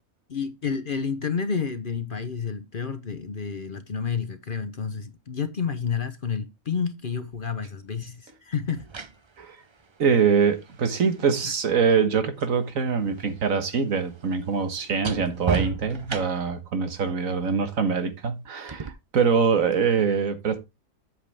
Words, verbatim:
Y el, el internet de, de mi país es el peor de, de Latinoamérica, creo. Entonces, ya te imaginarás con el ping que yo jugaba esas veces. Eh, pues sí, pues eh, yo recuerdo que mi ping era así, de también como cien, ciento veinte, ah, con el servidor de Norteamérica. Pero, eh, pero